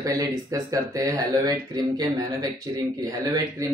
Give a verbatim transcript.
पहले डिस्कस करते हैं हेलोवेट क्रीम के मैन्युफैक्चरिंग की। हेलोवेट क्रीम